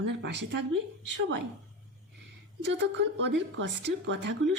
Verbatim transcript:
ওনার পাশে থাকবে সবাই, যতক্ষণ ওদের কষ্টের কথাগুলো